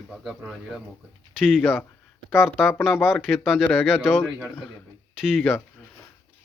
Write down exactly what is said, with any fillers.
ਬਾਗਾ ਪੁਰਾਣਾ ਜਿਹੜਾ ਮੁੱਕ ਠੀਕ ਆ। ਘਰ ਤਾਂ ਆਪਣਾ ਬਾਹਰ ਖੇਤਾਂ 'ਚ ਰਹਿ ਗਿਆ ਚੌ ਠੀਕ ਆ।